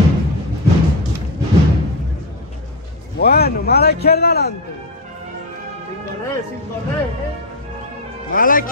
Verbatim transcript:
Bueno, mala izquierda adelante. Sin correr, sin correr, ¿eh? Mala izquierda.